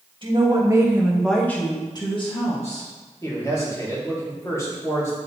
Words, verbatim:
Do you know what made him invite you to this house? Peter hesitated, looking first towards